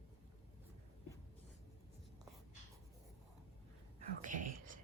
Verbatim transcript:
Okay,